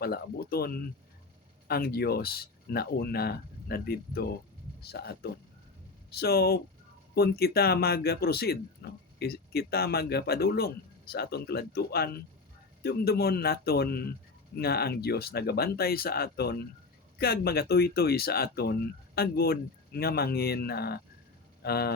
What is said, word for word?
palaabuton ang Dios na una na didto sa aton. So kung kita mag-proceed, no, kita magpadulong sa aton kaladtuan, dumdumon naton nga ang Dios nagabantay sa aton kag magatuytoy sa aton agud nga mangin uh, uh,